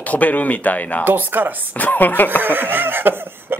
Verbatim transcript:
飛べるみたいな。ドスカラス